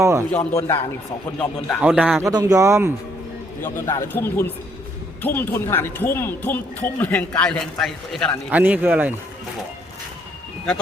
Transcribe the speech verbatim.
กูยอมโดนด่านี่สองคนยอมโดนด่าเอาด่าก็ต้องยอมยอมโดนด่าเลยทุ่มทุนทุ่มทุนขนาดนี้ทุ่มทุ่มทุ่มแรงกายแรงใจตัวเองขนาดนี้อันนี้คืออะไร